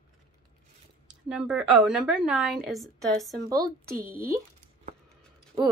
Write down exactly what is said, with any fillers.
Number, oh, number nine is the symbol D. Ooh,